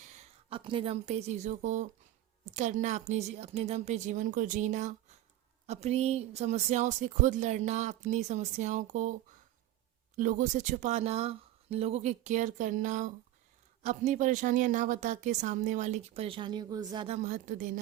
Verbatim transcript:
अपने दम पे चीज़ों को करना, अपनी अपने दम पे जीवन को जीना, अपनी समस्याओं से खुद लड़ना, अपनी समस्याओं को लोगों से छुपाना, लोगों की केयर करना, अपनी परेशानियां ना बता के सामने वाले की परेशानियों को ज़्यादा महत्व देना।